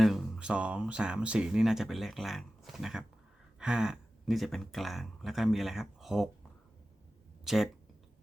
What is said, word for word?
หนึ่ง สอง สาม สี่นี่น่าจะเป็นเลขล่างนะครับห้านี่จะเป็นกลางแล้วก็มีอะไรครับหก เจ็ด